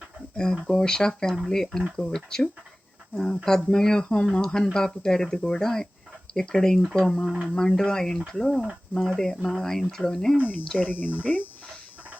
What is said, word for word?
ఘోష ఫ్యామిలీ అనుకోవచ్చు. పద్మవ్యూహం మోహన్ బాబు గారిది కూడా ఇక్కడ ఇంకో మా మండువా ఇంట్లో మాదే మా ఇంట్లోనే జరిగింది.